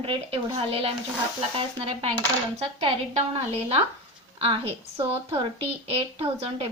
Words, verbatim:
Hundred एवढा आलेला आहे, म्हणजे आपला काय असणार आहे बँक कॉलमचा कॅरीड डाऊन आलेला आहे. So thirty eight thousand